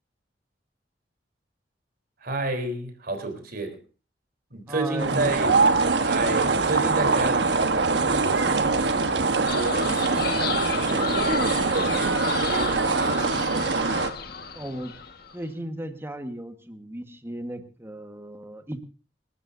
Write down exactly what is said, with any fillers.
嗨，好久不见！你最近在，嗨，你最近在家里都干什么啊？哦，我最近在家里有煮一些那个意